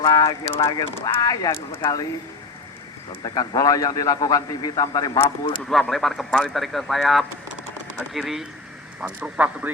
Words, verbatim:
Lagi-lagi sayang sekali. Contekan bola yang dilakukan T V Hitam tadi mampu. Kedua melebar kembali tadi ke sayap ke kiri. Bang Trupas beri